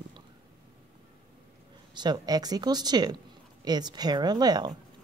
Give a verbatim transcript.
So x equals two is parallel